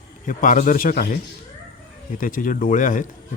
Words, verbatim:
हे पारदर्शक आहे, हे त्याचे जे डोळे आहेत